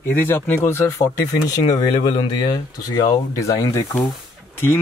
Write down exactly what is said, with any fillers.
ਇਹਦੇ 'ਚ ਆਪਣੇ ਕੋਲ ਸਰ forty ਫਿਨਿਸ਼ਿੰਗ ਅਵੇਲੇਬਲ ਹੁੰਦੀ ਹੈ। ਤੁਸੀਂ ਆਓ, ਡਿਜ਼ਾਈਨ ਦੇਖੋ, ਥੀਮ